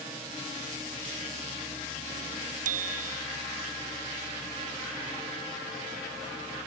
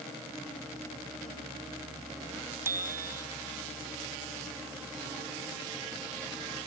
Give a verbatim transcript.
(no speech)